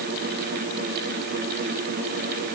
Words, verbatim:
(no speech)